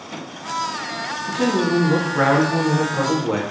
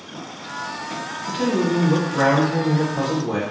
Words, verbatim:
The Tin Woodman looked round him in a puzzled way.